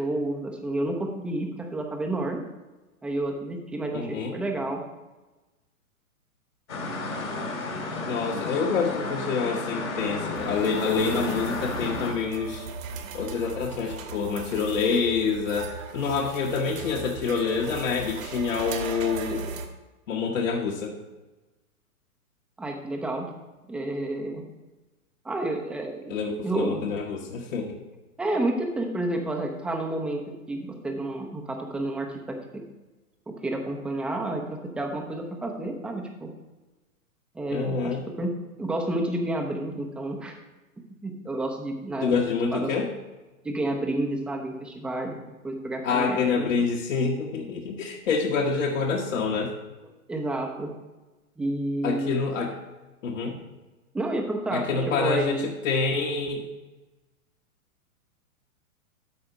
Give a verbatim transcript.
Eu, assim, eu não consegui ir porque a fila estava enorme. Aí eu desisti, mas eu achei super Uhum. legal. Nossa, eu gosto de região assim que tem, assim, além, além da música, tem também uns outras atrações, tipo uma tirolesa. No Rock in Rio também tinha essa tirolesa, né? E tinha o, uma montanha russa. Ai, que legal. É... Ah, eu, é, Eu lembro que eu fui na eu... montanha russa. É muito interessante, por exemplo, você tá num momento que você não, não tá tocando um artista que você tipo, queira acompanhar, e você tem alguma coisa pra fazer, sabe? Tipo, é, acho Uhum. super... Eu gosto muito de ganhar brinde, então eu gosto de, Tu na, gosta de muito o festival, quê? de ganhar brinde, sabe? Em festivais, depois pegar Ah, caneca. ganhar brinde, sim. É de guarda de recordação, né? Exato. Aqui E. no. a- Uhum. Não, eu ia perguntar, Aqui você no chegou Pará a aí. gente tem.